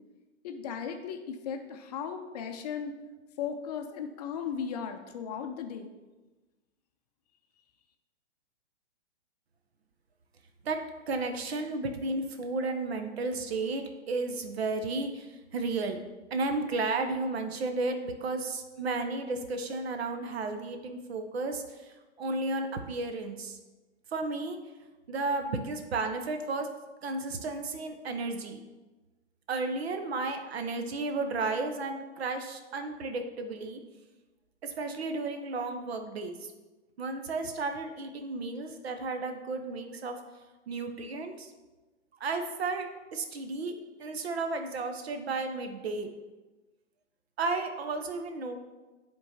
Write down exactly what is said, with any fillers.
It directly affects how patient, focused, and calm we are throughout the day. That connection between food and mental state is very real. And I'm glad you mentioned it because many discussion around healthy eating focus only on appearance. For me, the biggest benefit was consistency in energy. Earlier, my energy would rise and crash unpredictably, especially during long work days. Once I started eating meals that had a good mix of nutrients, I felt steady instead of exhausted by midday. I also even know.